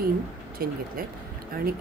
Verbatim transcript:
तीन चेन घेतल्यात आणि